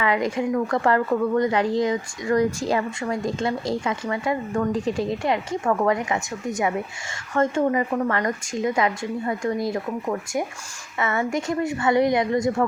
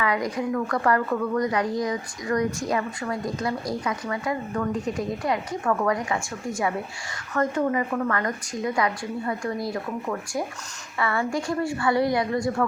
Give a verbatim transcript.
আর এখানে নৌকা পার করবো বলে দাঁড়িয়ে রয়েছি, এমন সময় দেখলাম এই কাকিমাটা দণ্ডি কেটে কেটে আর কি ভগবানের কাছে অবধি যাবে। হয়তো ওনার কোনো মানত ছিল, তার জন্যই হয়তো উনি এরকম করছে। দেখে বেশ ভালোই লাগলো যে